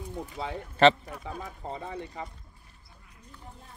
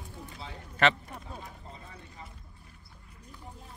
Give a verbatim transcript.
หมุดไว้ครับสามารถขอได้เลยครับ